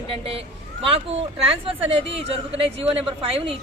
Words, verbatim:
ఏంటంటే మాకు ట్రాన్స్ఫర్స్ అనేది జరుగుతున్నాయి. జీవో నెంబర్ ఫైవ్ ని